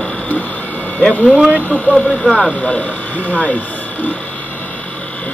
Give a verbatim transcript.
É muito complicado, galera. Demais.